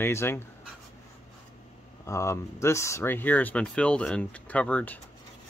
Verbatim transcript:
Amazing. Um, this right here has been filled and covered